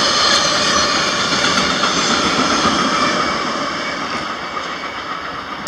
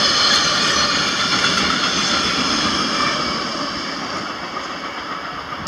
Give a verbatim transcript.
(no speech)